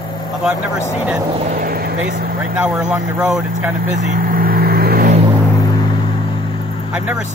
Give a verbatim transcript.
although I've never seen it invasive. Right now we're along the road, it's kind of busy. I've never seen